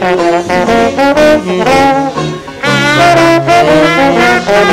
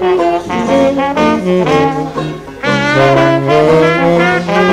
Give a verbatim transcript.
(no speech)